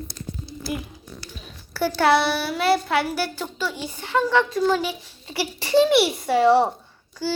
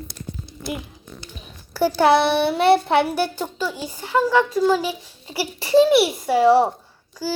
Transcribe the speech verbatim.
그 다음에 반대쪽도 이 삼각 주머니에 이렇게 틈이 있어요. 그